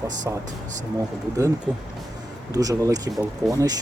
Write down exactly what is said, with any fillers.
Фасад самого будинку. Дуже великі балкони,